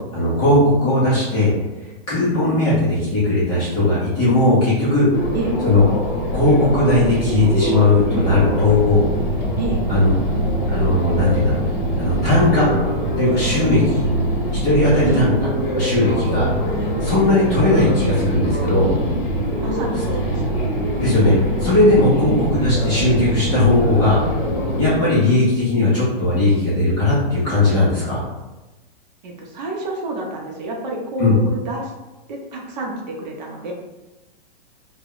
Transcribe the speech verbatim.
あの広告を出してクーポン目当てで来てくれた人がいても結局その広告代で消えてしまうとなるとあのあのなんていうんだろうあの単価というか収益一人当たり単価収益がそんなに取れない気がするんですけどですよね。それでも広告出して集客した方がやっぱり利益的にはちょっとは利益が出るからっていう感じなんですか？えっと最初そうだったんですよ。やっぱり広告出してたくさん来てくれたので、